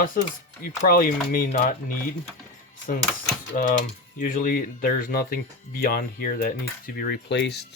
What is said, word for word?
glasses you probably may not need, since um, usually there's nothing beyond here that needs to be replaced.